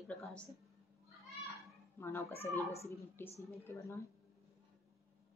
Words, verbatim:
इस प्रकार से मानव का शरीर वैसे भी मिट्टी से मिलकर बना है।